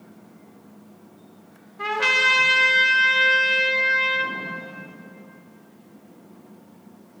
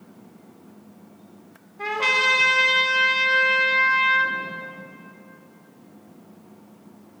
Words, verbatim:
(no speech)